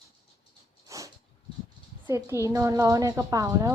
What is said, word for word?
เศรษฐีนอนรอในกระเป๋าแล้ว